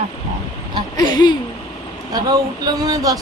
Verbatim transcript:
আটটা আটটা তারপর উঠলো মনে হয় দশ